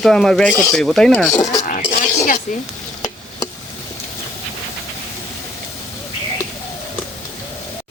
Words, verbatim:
তো আমার ব্যয় করতে হবে তাই না? ঠিক আছে।